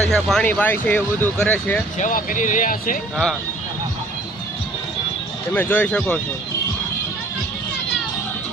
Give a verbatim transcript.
પાણી પાય છે એવું બધું કરે છે, સેવા કરી રહ્યા છે. હા તમે જોઈ શકો છો.